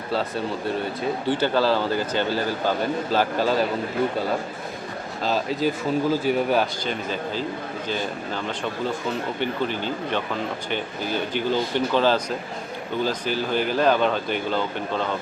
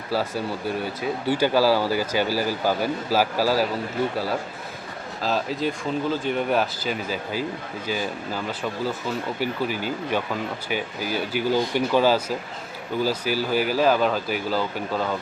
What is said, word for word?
প্লাসের মধ্যে রয়েছে। দুইটা কালার আমাদের কাছে অ্যাভেলেবেল পাবেন, ব্ল্যাক কালার এবং ব্লু কালার। এই যে ফোনগুলো যেভাবে আসছে আমি দেখাই, এই যে আমরা সবগুলো ফোন ওপেন করিনি, যখন হচ্ছে এই যেগুলো ওপেন করা আছে ওগুলো সেল হয়ে গেলে আবার হয়তো এগুলো ওপেন করা হবে।